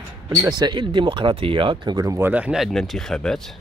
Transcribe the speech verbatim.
المسائل الديمقراطيه كنقول لهم فوالا حنا عندنا انتخابات